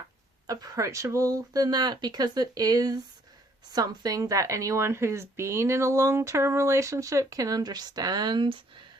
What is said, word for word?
approachable than that, because it is something that anyone who's been in a long-term relationship can understand.